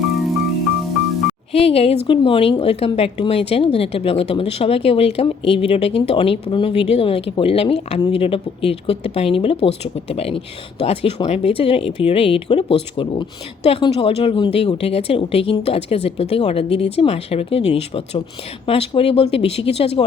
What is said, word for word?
Hey guys, good morning, welcome back to my channel নতুন একটা ব্লগে তোমাদের সবাইকে ওয়েলকাম। এই ভিডিওটা কিন্তু অনেক পুরোনো ভিডিও, তোমাদেরকে বললামই আমি ভিডিওটা এডিট করতে পারিনি বলে পোস্টও করতে পারিনি। তো আজকে সময় পেয়েছে যেন এই ভিডিওটা এডিট করে পোস্ট করব। তো এখন সকাল সকাল ঘুম থেকে উঠে গেছে, উঠে কিন্তু আজকে জেটপো থেকে অর্ডার দিয়ে দিয়েছি মাসকাবাড়ি জিনিসপত্র। মাসকাবাড়ি বলতে বেশি কিছু আজকে